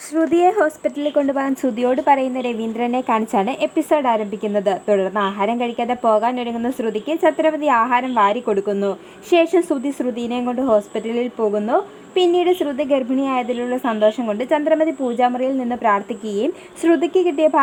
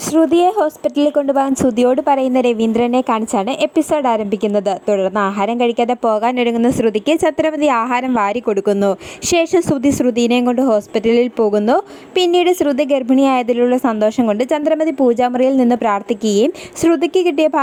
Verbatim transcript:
ശ്രുതിയെ ഹോസ്പിറ്റലിൽ കൊണ്ടുപോകാൻ ശ്രുതിയോട് പറയുന്ന രവീന്ദ്രനെ കാണിച്ചാണ് എപ്പിസോഡ് ആരംഭിക്കുന്നത്. തുടർന്ന് ആഹാരം കഴിക്കാതെ പോകാൻ ഒരുങ്ങുന്ന ശ്രുതിക്ക് ഛത്രപതി ആഹാരം വാരി കൊടുക്കുന്നു. ശേഷം ശ്രുതി ശ്രുതിനെയും കൊണ്ട് ഹോസ്പിറ്റലിൽ പോകുന്നു. പിന്നീട് ശ്രുതി ഗർഭിണിയായതിലുള്ള സന്തോഷം കൊണ്ട് ചന്ദ്രമതി പൂജാമുറിയിൽ നിന്ന് പ്രാർത്ഥിക്കുകയും ശ്രുതിക്ക് കിട്ടിയ